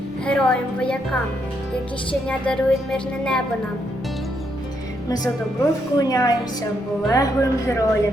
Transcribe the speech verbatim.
героям-воякам, які щодня дарують мирне небо нам. Ми за добро вклоняємося полеглим героям,